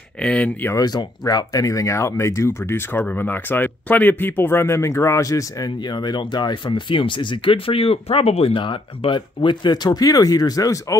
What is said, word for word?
And, you know, those don't route anything out, and they do produce carbon monoxide. Plenty of people run them in garages, and, you know, they don't die from the fumes. Is it good for you? Probably not. But with the torpedo heaters, those